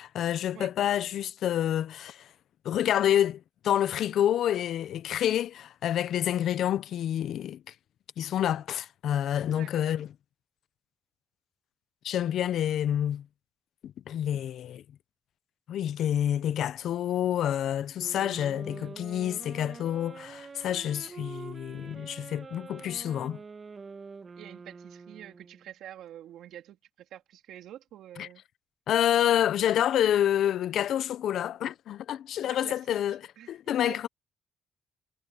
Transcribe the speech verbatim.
Heu, je peux Ouais. pas juste, heu, regarder dans le frigo et et créer avec les ingrédients qui qui sont là. Heu, donc D'accord. heu, j'aime bien les, mmh, les oui, des des gâteaux, heu, tout ça, je des cookies, des gâteaux, ça je suis je fais beaucoup plus souvent. Il y a une pâtisserie, heu, que tu préfères, heu, ou un gâteau que tu préfères plus que les autres ou, heu? Heu, j'adore le gâteau au chocolat. J'ai la recette de Classique. de ma grand